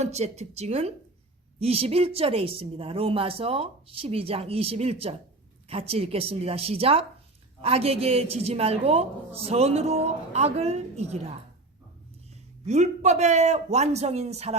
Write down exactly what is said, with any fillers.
번째 특징은 이십일 절에 있습니다. 로마서 십이 장 이십일 절 같이 읽겠습니다. 시작. 악에게 지지 말고 선으로 악을 이기라. 율법의 완성인 사람